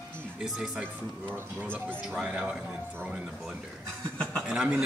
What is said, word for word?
It tastes like fruit rolled up, but dried out, and then thrown in the blender. And I mean,